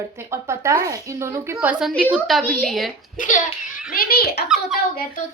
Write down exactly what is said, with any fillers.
और पता है इन दोनों की पसंद भी कुत्ता बिल्ली है। नहीं नहीं अब तोता हो गया तो